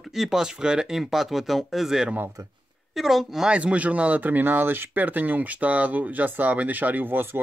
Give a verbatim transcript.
e Passos Ferreira empatam então a zero, malta. E pronto, mais uma jornada terminada. Espero que tenham gostado. Já sabem, deixarem o vosso